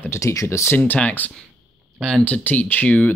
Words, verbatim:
to teach you the syntax, and to teach you